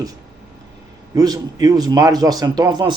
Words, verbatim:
E os, e os mares do Oceano estão avançando.